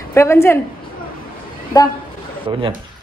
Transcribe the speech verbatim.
പ്രപഞ്ചൻ ദാ പ്രപഞ്ചൻ